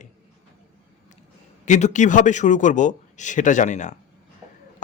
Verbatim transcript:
কিন্তু কিভাবে শুরু করব সেটা জানি না।